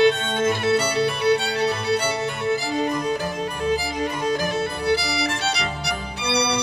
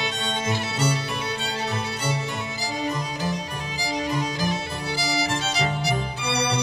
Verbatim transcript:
(no speech)